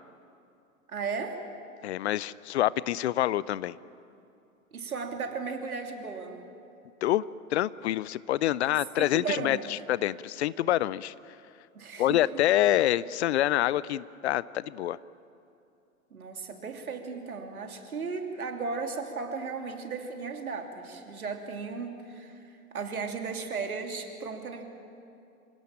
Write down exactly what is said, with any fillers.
Ah, é? É, mas swap tem seu valor também. E swap dá pra mergulhar de boa? Tô tranquilo, você pode andar sem trezentos metros para dentro, sem tubarões. Pode até sangrar na água que tá, tá de boa. Nossa, perfeito então. Acho que agora só falta realmente definir as datas. Já tenho a viagem das férias pronta, né?